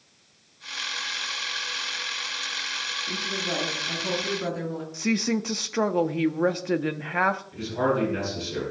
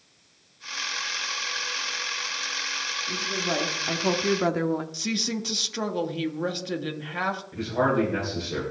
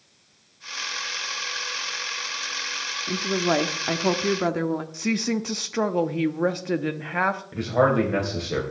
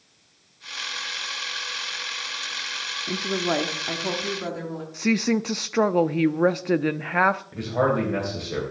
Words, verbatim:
And to his wife, I hope your brother will. Ceasing to struggle, he rested in half. It is hardly necessary.